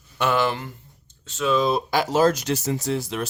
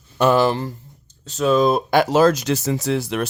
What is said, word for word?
Um, so at large distances, the